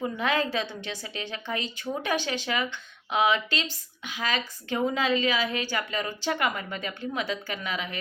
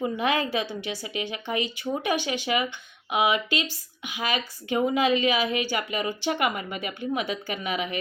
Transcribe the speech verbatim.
पुन्हा एकदा तुमच्यासाठी अशा काही छोट्याशा अशा टिप्स हॅक्स घेऊन आलेली आहे, जे आपल्या रोजच्या कामांमध्ये आपली मदत करणार आहेत.